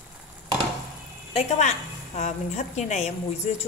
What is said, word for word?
Đây các bạn, à, mình hấp như này mùi dưa chua